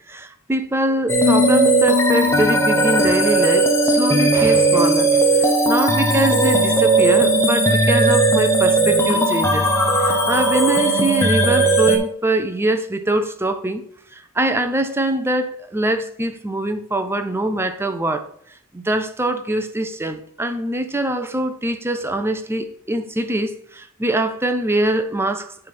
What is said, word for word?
People problems that felt very big in daily life slowly feel smaller. Not because they disappear, but because of my perspective changes. Uh, when I see a river flowing for years without stopping, I understand that life keeps moving forward no matter what. That thought gives the strength. And nature also teaches honestly in cities we often wear masks